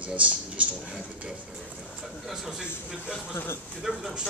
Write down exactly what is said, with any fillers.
Us, we just don't have it definitely right now. That's what I was saying. That's what, there, there was